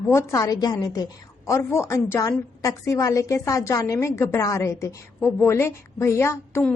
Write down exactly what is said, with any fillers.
बहुत सारे गहने थे और वो अनजान टैक्सी वाले के साथ जाने में घबरा रहे थे। वो बोले, भैया तुम